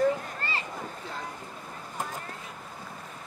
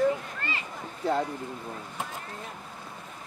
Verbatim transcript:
Daddy didn't win.